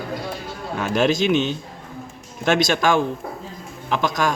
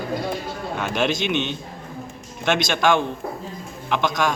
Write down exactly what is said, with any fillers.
Nah, dari sini kita bisa tahu apakah